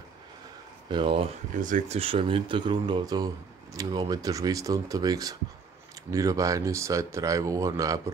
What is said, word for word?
Ja, ihr seht es schon im Hintergrund, also ich war mit der Schwester unterwegs. Niederbayern ist seit drei Wochen neben